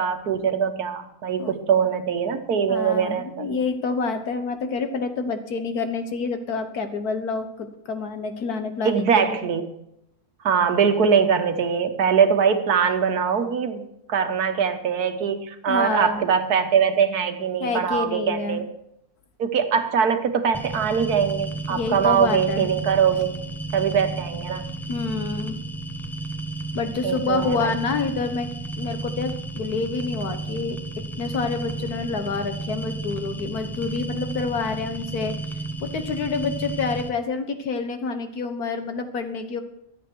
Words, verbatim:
Future का क्या, भाई कुछ तो होना चाहिए ना, सेविंग वगैरह हाँ सब। यही तो बात है, मैं तो कह रही हूँ, पहले तो बच्चे नहीं करने चाहिए जब तक आप कैपेबल हो खुद कमाने खिलाने पिलाने के लिए। Exactly exactly. हाँ बिल्कुल नहीं करनी चाहिए। पहले तो भाई प्लान बनाओ कि करना कैसे है, कि अ, आपके हाँ पास पैसे वैसे हैं कि नहीं, है कि बढ़ाओगे नहीं है, कैसे। क्योंकि अचानक से तो पैसे आ नहीं जाएंगे, आप यही तो कमाओगे बात है। सेविंग करोगे तभी पैसे आएंगे ना। हम्म। बट जो ये सुबह तो है हुआ भाई। ना इधर, मैं मेरे को तो बिलीव ही नहीं हुआ कि इतने सारे बच्चों ने लगा रखे हैं मजदूरों की, मजदूरी मतलब करवा रहे हैं उनसे। उतने छोटे छोटे बच्चे, प्यारे पैसे, उनकी खेलने खाने की उम्र, मतलब पढ़ने की